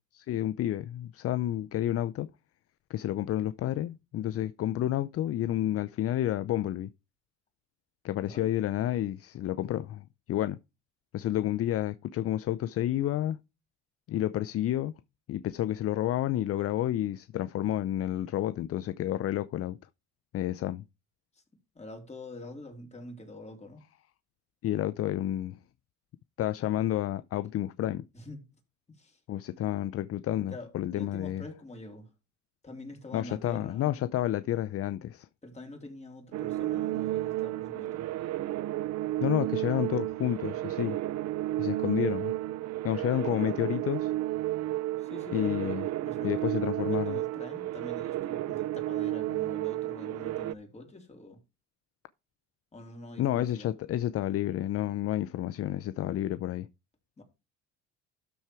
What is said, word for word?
Sí, un pibe. Sam quería un auto que se lo compraron los padres. Entonces compró un auto y era un, al final era Bumblebee, que apareció ahí de la nada y se lo compró. Y bueno, resultó que un día escuchó cómo su auto se iba y lo persiguió y pensó que se lo robaban y lo grabó y se transformó en el robot. Entonces quedó re loco el auto. Eh, Sam. El auto, el auto también quedó loco, ¿no? Y el auto era un... estaba llamando a a Optimus Prime, porque se estaban reclutando Claro, por el y tema Optimus de... Prime como llegó. También estaba No, en ya la estaba, Tierra, no, ¿no? ya estaba en la Tierra desde antes. Pero también no tenía otra persona, ¿o no? Él estaba por su cuenta. No, no, es que llegaron todos juntos, así, y se escondieron. Digamos, llegaron como meteoritos Sí, sí, pero, pero y, por y después se ejemplo, transformaron. Optimus Prime también estuvo como en tapadera como el otro que era una tienda de coches o, o no, no hay No, ese ya, información. t- ese estaba libre, no, no hay información, ese estaba libre por ahí. Va.